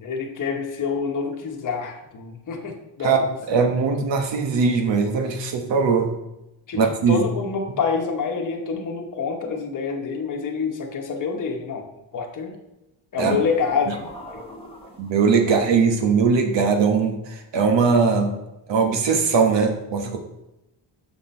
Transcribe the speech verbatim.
Ele quer ser o novo Kizar do- da Cara, é Rússia. muito narcisismo, é exatamente o que você falou. Tipo, todo Narcisismo. mundo no país, a maioria, todo mundo contra as ideias dele, mas ele só quer saber o dele. Não, importa é o meu É, legado. meu legado é isso, o meu legado é, um, é uma, é uma obsessão, né?